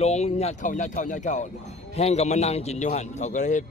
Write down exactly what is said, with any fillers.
ลงยัดเข้ายัดเข้ายัดเข้าแห้งกับมานั่งกินอยู่หันเขาก็เลย